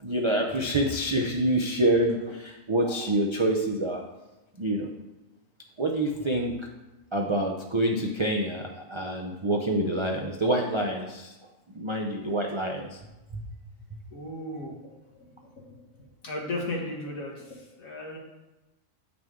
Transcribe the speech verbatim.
You know, I appreciate you you sharing what your choices are. You know, what do you think about going to Kenya and working with the lions, the white lions, mind you, the white lions? Ooh, I would definitely do that. I mean,